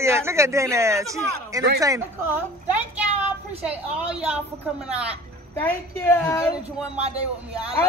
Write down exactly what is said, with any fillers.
Yeah, look at Dana. She entertaining. Thank y'all. I appreciate all y'all for coming out. Thank you. And enjoying my day with me. I